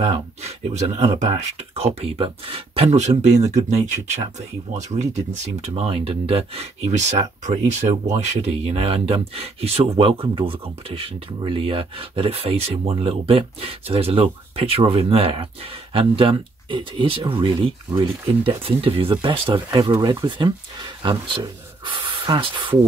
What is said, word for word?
down. It was an unabashed copy, but Pendleton, being the good-natured chap that he was, really didn't seem to mind, and uh, he was sat pretty, so why should he, you know, and um, he sort of welcomed all the competition, didn't really uh, let it faze him one little bit. So there's a little picture of him there, and um, it is a really, really in-depth interview, the best I've ever read with him. Um, so fast forward.